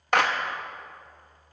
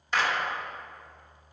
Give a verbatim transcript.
(no speech)